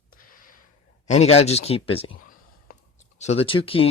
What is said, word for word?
And you gotta just keep busy. So the two key